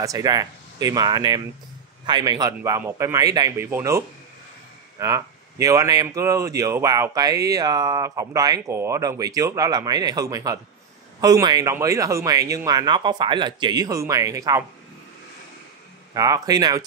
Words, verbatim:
xảy ra khi mà anh em thay màn hình vào một cái máy đang bị vô nước. Đó. Nhiều anh em cứ dựa vào cái uh, phỏng đoán của đơn vị trước, đó là máy này hư màn hình. Hư màn đồng ý là hư màn, nhưng mà nó có phải là chỉ hư màn hay không? Đó, khi nào